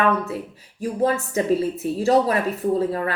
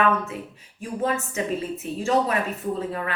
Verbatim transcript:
grounding. You want stability. You don't want to be fooling around.